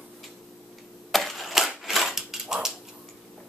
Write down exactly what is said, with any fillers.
(no speech)